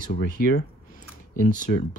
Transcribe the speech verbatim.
over here, insert